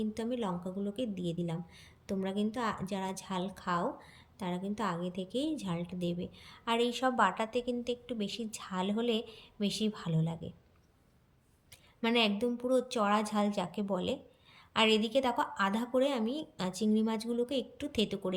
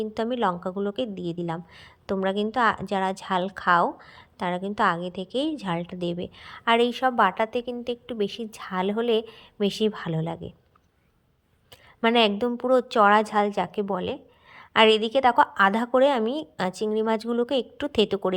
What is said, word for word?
কিন্তু আমি লঙ্কাগুলোকে দিয়ে দিলাম। তোমরা কিন্তু যারা ঝাল খাও তারা কিন্তু আগে থেকেই ঝালটা দেবে। আর এই সব বাটাতে কিন্তু একটু বেশি ঝাল হলে বেশি ভালো লাগে, মানে একদম পুরো চড়া ঝাল যাকে বলে। আর এদিকে দেখো আধা করে আমি চিংড়ি মাছগুলোকে একটু থেতো করে